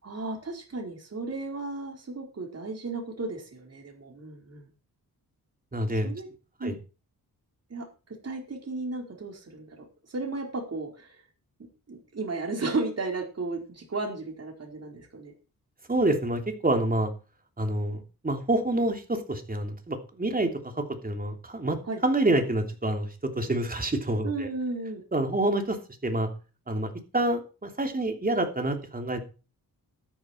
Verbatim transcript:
ああ、確かにそれはすごく大事なことですよね、でも、うんうん。なのでそれうん。はい。いや、具体的になんかどうするんだろう。それもやっぱこう、んん、今やるぞみたいなこう自己暗示みたいな感じなんですかね？そうですね、ま、結構あの、まあ、あの、ま、方法の一つとして、あの、例えば未来とか過去っていうのは、かまはい。考えてないっていうのはちょっとあの、人として難しいと思ううんので、うんうん。あの、方法の一つとして、まあ、あの、ま、一旦、ま、最初に嫌だったなって考え